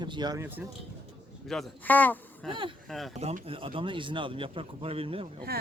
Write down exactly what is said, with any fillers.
Hepsi yarın hepsini. Birader. He. He. Adam adamdan izin aldım. Yaprak koparabilmeli mi?